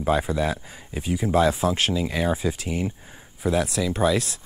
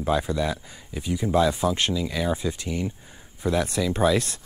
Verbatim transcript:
buy for that. If you can buy a functioning A R fifteen for that same price,